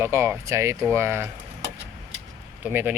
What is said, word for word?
แล้วก็ใช้ตัวตัวเมนตัวนี้